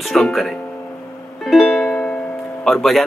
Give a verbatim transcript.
स्ट्रम करें और बजाना